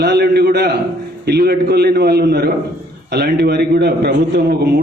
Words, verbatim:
స్థలాలుండి కూడా ఇల్లు కట్టుకోలేని వాళ్ళు ఉన్నారు. అలాంటి వారికి కూడా ప్రభుత్వం ఒక